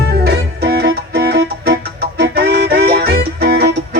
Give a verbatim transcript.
(no speech)